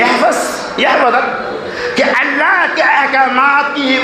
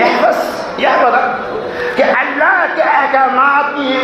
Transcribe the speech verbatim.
ihfaz ya Allah ke Allah ke agama